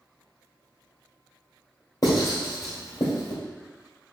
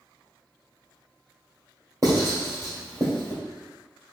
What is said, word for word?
(no speech)